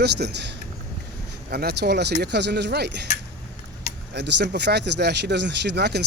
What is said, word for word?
distance. And I told her, I said, your cousin is right. And the simple fact is that she doesn't, she's not concerned.